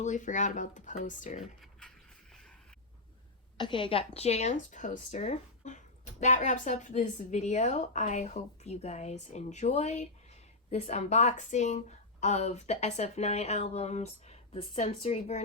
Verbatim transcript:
Totally forgot about the poster. Okay, I got Jan's poster. That wraps up this video. I hope you guys enjoyed this unboxing of the S F nine albums, the Sensory Burn